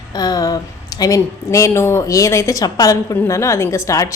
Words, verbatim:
I mean నేను ఏదైతే చెప్పాలనుకుంటున్నానో అది ఇంకా స్టార్ట్